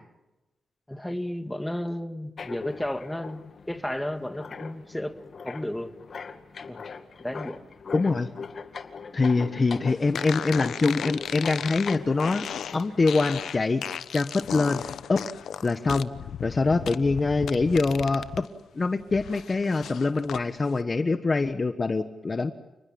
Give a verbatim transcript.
Anh thấy bọn nó giờ có cho bọn nó cái file đó bọn nó cũng sẽ không được luôn. Đấy. Đúng rồi. Thì thì thì em em em làm chung em em đang thấy nha, tụi nó ấm tiêu one chạy cho phích lên up là xong, rồi sau đó tự nhiên uh, nhảy vô uh, up nó mới chết mấy cái uh, tùm lên bên ngoài, xong rồi nhảy đi upgrade được là được là đánh